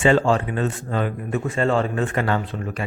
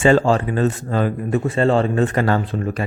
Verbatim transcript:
cell organelles, देखो cell organelles का नाम सुन लो क्या